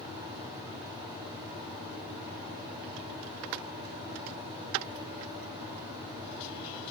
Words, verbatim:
(no speech)